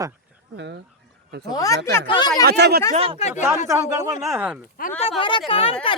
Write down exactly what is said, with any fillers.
अच्छा बच्चा काम काम करवा ना हम तो बड़ा काम